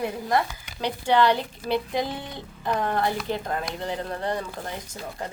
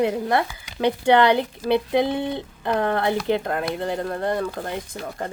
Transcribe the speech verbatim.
വരുന്ന metallic metal അലിഗേറ്ററാണ് ഇത് വരുന്നത്. നമുക്കൊന്ന് അഴിച്ചു നോക്കാം.